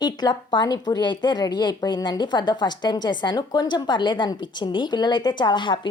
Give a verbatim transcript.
ఇట్లా పానీపూరి అయితే రెడీ అయిపోయిందండి. ఫర్ ద ఫస్ట్ టైం చేశాను, కొంచెం పర్లేదు అనిపించింది. పిల్లలైతే చాలా హ్యాపీ